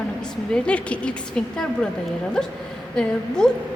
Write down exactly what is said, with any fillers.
ismi verilir ki ilk sfinkter burada yer alır. Bu